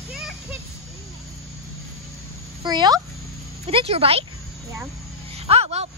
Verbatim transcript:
hear kids screaming. For real? Was that your bike? Yeah. Oh, well,